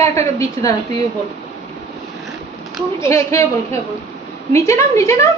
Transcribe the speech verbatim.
একটা দিচ্ছি দাঁড়া, তুইও বল। খেয়ে খেয়ে বল, খেয়ে বল। নিচে নাম, নিচে নাম।